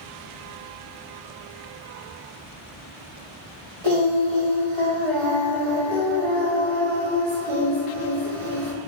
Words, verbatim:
(no speech)